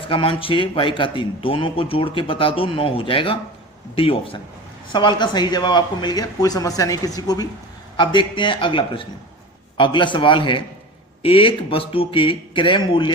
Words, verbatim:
का मान छः, वाई का तीन, दोनों को जोड़ के बता दो, नौ हो जाएगा। डी ऑप्शन सवाल का सही जवाब आपको मिल गया, कोई समस्या नहीं किसी को भी। अब देखते हैं अगला प्रश्न। अगला सवाल है, एक वस्तु के क्रय मूल्य